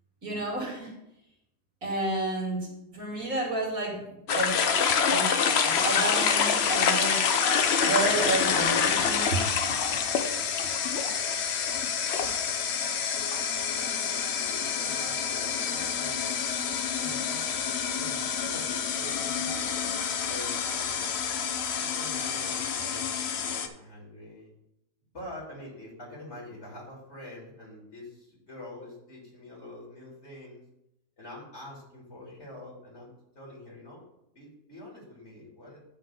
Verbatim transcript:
you know? And for me that was like, But I mean, if I can imagine if I have a friend and this girl is teaching me a lot of new things, and I'm asking for help, and I'm telling her, you know, be be honest with me. What?